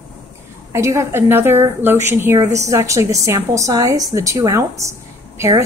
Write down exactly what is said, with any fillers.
I do have another lotion here. This is actually the sample size, the two ounce Paris